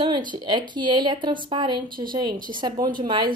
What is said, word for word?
é que ele é transparente, gente. Isso é bom demais.